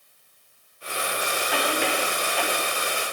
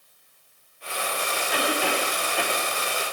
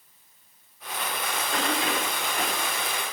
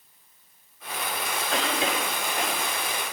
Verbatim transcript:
(no speech)